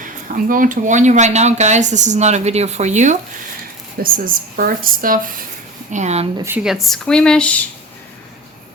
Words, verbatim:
I'm going to warn you right now, guys, this is not a video for you. This is birth stuff, and if you get squeamish,